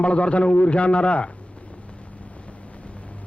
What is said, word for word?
మళ్ళీ దొరసాను ఊరికే అన్నారా?